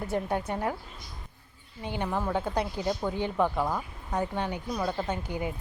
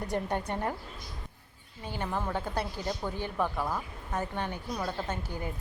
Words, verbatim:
ஜெம்டாக் channel. இன்றைக்கி நம்ம முடக்கத்தான் கீரை பொரியல் பார்க்கலாம். அதுக்கு நான் இன்றைக்கி முடக்கத்தான் கீரை